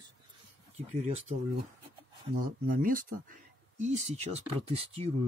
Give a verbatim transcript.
Теперь я ставлю на, на место и сейчас протестирую.